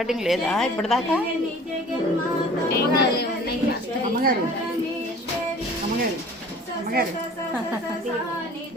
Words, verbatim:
Recording లేదా ఇప్పటిదాకా? అమ్మగారు అమ్మగారు అమ్మగారు